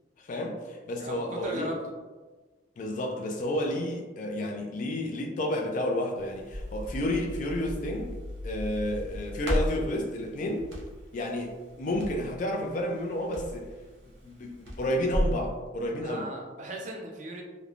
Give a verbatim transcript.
فاهم؟ بس يعني من هو هو كتر ليه. غلبته. بالظبط، بس هو ليه آه، يعني ليه ليه الطابع بتاعه لوحده يعني. هو فيوري فيوريوس ثينج، فيوري قصدي وتويست الاثنين يعني ممكن هتعرف الفرق ما بينهم اه، بس ب- قريبين قوي من بعض، قريبين قوي. انا بحس ان فيوري